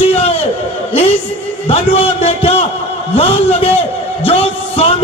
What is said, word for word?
इस धनवा में क्या लाल लगे जो